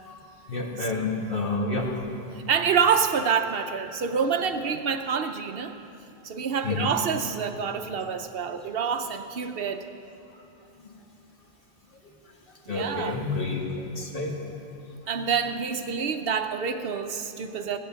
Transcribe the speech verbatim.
Yeah, and uh, yeah. And Eros for that matter. So Roman and Greek mythology, you know. So we have Eros Hmm. as a god of love as well. Eros and Cupid. Yeah. Okay, great. Right. And then Greeks believe that oracles do possess